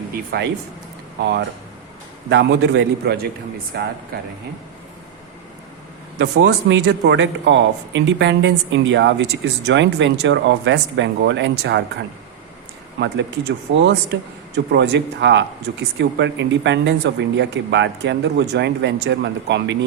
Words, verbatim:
Twenty five और Damodar valley project हम इसका कर रहे हैं। The first major product of Independence India, which is joint venture of West Bengal and Jharkhand, मतलब कि जो फर्स्ट जो प्रोजेक्ट था जो किसके ऊपर इंडिपेंडेंस ऑफ इंडिया के बाद के अंदर वो जॉइंट वेंचर मतलब कॉम्बिनेशन